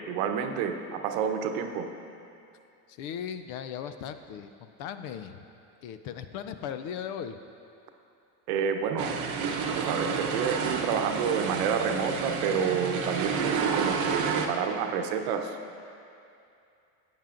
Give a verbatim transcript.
Igualmente, ha pasado mucho tiempo. Sí, ya, ya bastante. Contame, eh, ¿tenés planes para el día de hoy? Eh, bueno, sabes que estoy aquí trabajando de manera remota, pero también pienso como que preparar unas recetas